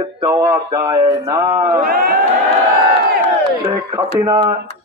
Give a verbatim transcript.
দেওয়া যায় না। শেখ হাসিনা